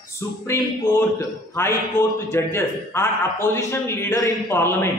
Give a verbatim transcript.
Supreme Court, High Court judges are opposition leader in Parliament.